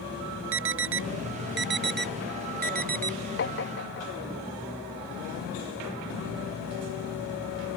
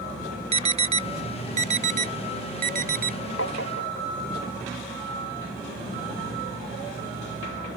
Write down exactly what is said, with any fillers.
(no speech)